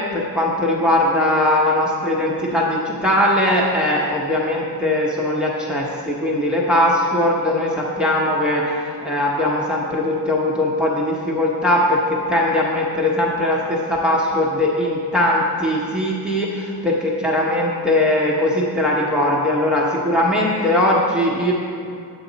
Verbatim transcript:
Per quanto riguarda la nostra identità digitale, eh, ovviamente sono gli accessi, quindi le password. Noi sappiamo che Eh, abbiamo sempre tutti avuto un po' di difficoltà perché tende a mettere sempre la stessa password in tanti siti, perché chiaramente così te la ricordi. Allora sicuramente oggi